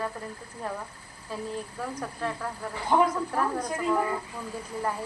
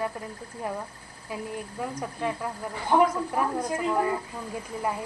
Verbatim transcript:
पर्यंतच घ्यावा. त्यांनी एकदम सतरा अठरा हजार सतरा हजाराचा फोन घेतलेला आहे.